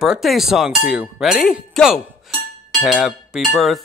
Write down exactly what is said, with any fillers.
birthday song for you. Ready? Go! Happy birthday.